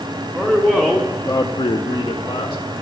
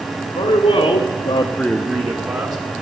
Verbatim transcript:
Very well, Godfrey agreed at last.